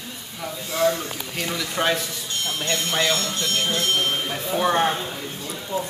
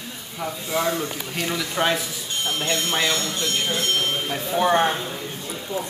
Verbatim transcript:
How you are looking. Hand on the triceps. I'm having my elbow touch her. My forearm.